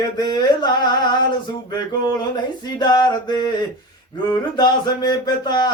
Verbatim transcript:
ਦੇ ਲਾਲ ਸੂਬੇ ਕੋਲੋਂ ਨਹੀਂ ਸੀ ਡਰਦੇ ਗੁਰਦਾਸ ਮੇ ਪਿਤਾ